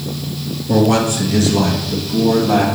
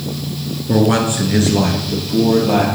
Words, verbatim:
for once in his life. The poor lack